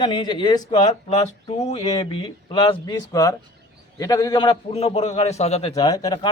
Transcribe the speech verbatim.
জানি যে এ square plus two A B plus B square, এটাকে যদি আমরা পূর্ণ বর্গাকারে সাজাতে চাই তাহলে